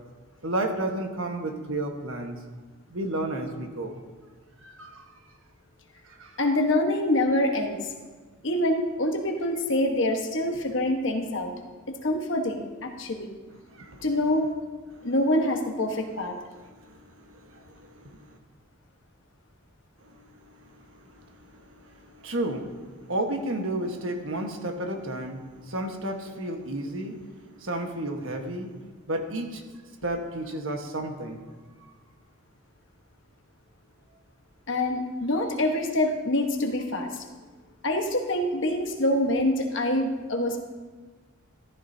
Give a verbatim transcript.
Life doesn't come with clear plans. We learn as we go. And the learning never ends. Even older people say they are still figuring things out. It's comforting, actually, to know no one has the perfect path. True, all we can do is take one step at a time. Some steps feel easy, some feel heavy, but each step teaches us something. And not every step needs to be fast. I used to think being slow meant I was